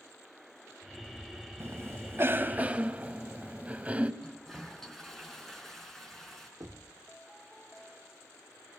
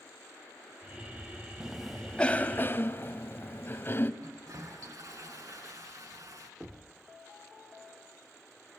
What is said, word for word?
(no speech)